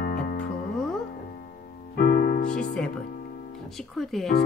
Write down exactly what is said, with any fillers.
에프 씨 세븐 C 코드에서